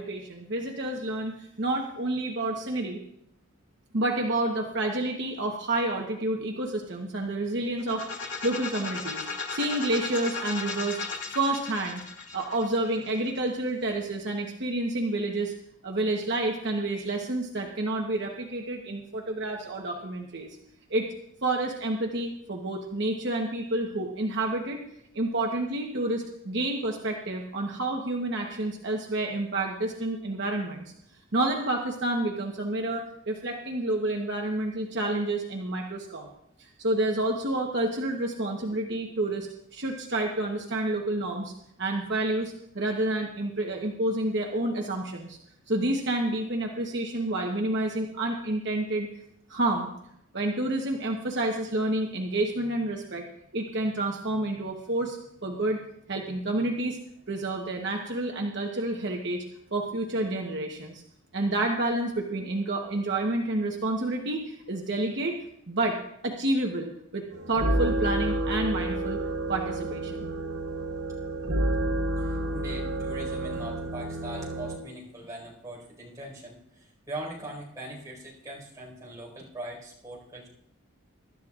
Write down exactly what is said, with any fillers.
location. Visitors learn not only about scenery but about the fragility of high altitude ecosystems and the resilience of local communities. Seeing glaciers and rivers firsthand, uh, observing agricultural terraces and experiencing villages, uh, village life conveys lessons that cannot be replicated in photographs or documentaries. It fosters empathy for both nature and people who inhabit it. Importantly, tourists gain perspective on how human actions elsewhere impact distant environments. Northern Pakistan becomes a mirror reflecting global environmental challenges in microscope. So there's also a cultural responsibility. Tourists should strive to understand local norms and values rather than imp- uh, imposing their own assumptions. So these can deepen appreciation while minimizing unintended harm. When tourism emphasizes learning, engagement, and respect, it can transform into a force for good, helping communities preserve their natural and cultural heritage for future generations. And that balance between engo- enjoyment and responsibility is delicate but achievable with thoughtful planning and mindful participation. Indeed, tourism in North Pakistan is most meaningful when approached with intention. Beyond economic benefits, it can strengthen local pride, support culture